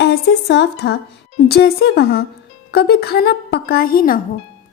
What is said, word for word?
ऐसे साफ था जैसे वहाँ कभी खाना पका ही ना हो।